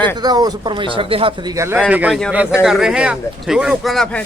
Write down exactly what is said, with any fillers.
ਤਾਂ ਉਸ ਪਰਮੇਸ਼ਰ ਦੇ ਹੱਥ ਦੀ ਗੱਲ ਹੈ। ਭੈਣ ਭਾਈਆਂ ਦਾ ਕਰ ਰਹੇ ਆ, ਦੋ ਲੋਕਾਂ ਦਾ